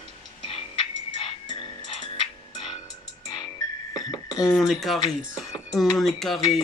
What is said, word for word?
On est carré, on est carré.